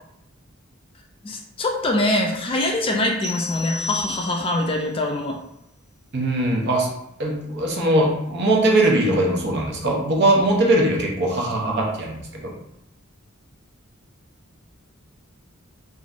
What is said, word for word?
ちょっとね、流行りじゃないって言いますもんね。はははははみたいに歌うのは。うん、あ、そえその、モンテベルディとかでもそうなんですか？僕はモンテベルディは結構、ははははってやるんですけど。